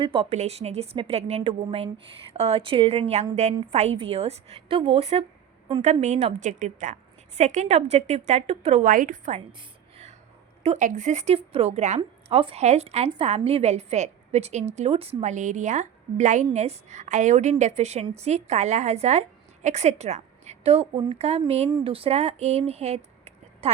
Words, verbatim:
Population है जिसमें pregnant women, children young then five years, तो वो सब उनका मेन ऑब्जेक्टिव था। सेकेंड ऑब्जेक्टिव था to provide funds to एग्जिस्टिव programme of health and family welfare which includes malaria, blindness, iodine deficiency, काला हजार एक्सेट्रा। तो उनका मेन दूसरा एम है था